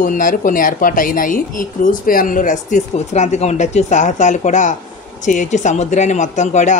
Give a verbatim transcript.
ఉన్నారు, కొన్ని ఏర్పాటు అయినాయి. ఈ క్రూజ్ ప్రయాణంలో రెస్ట్ తీసుకు విశ్రాంతిగా ఉండొచ్చు, సాహసాలు కూడా చేయొచ్చు. సముద్రాన్ని మొత్తం కూడా